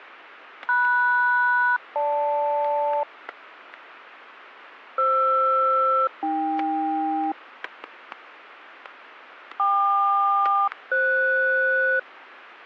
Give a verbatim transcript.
(no speech)